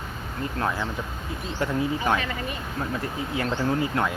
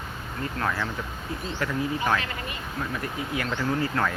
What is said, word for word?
นิดหน่อยฮะมันจะอีไปทางนี้นิดหน่อยมันมันจะเอียงไปทางนู้นนิดหน่อย